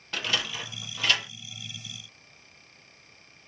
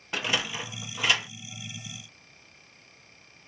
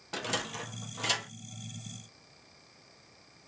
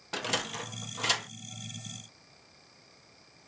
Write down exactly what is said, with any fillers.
(no speech)